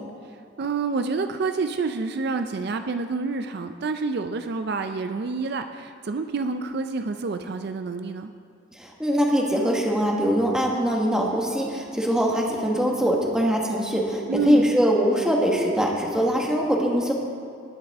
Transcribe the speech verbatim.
嗯，我觉得科技确实是让减压变得更日常，但是有的时候吧，也容易依赖。怎么平衡科技和自我调节的能力呢？嗯，那可以结合使用啊，比如用 app 呢引导呼吸，结束后花几分钟自我观察情绪，也可以嗯，是无设备时段，只做拉伸或闭目休